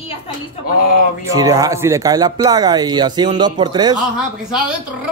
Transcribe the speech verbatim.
Y ya está listo. Oh, si, le, si le cae la plaga y así un dos por tres. Ajá, porque está adentro.